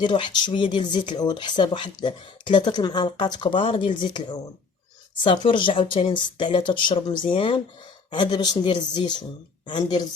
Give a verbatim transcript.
ديروا واحد شويه ديال زيت العود، حساب واحد ثلاثه المعالقات كبار ديال زيت العود صافي. ورجعوا ثاني نسد عليها تتشرب مزيان عاد باش ندير الزيتون. غندير